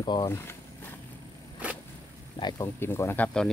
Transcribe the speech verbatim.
ก่อนได้ของกินก่อนนะครับตอนนี้